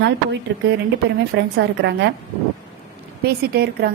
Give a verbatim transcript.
நாள் போயிட்டுருக்கு. ரெண்டு பேருமே ஃப்ரெண்ட்ஸாக இருக்கிறாங்க, பேசிகிட்டே இருக்கிறாங்க.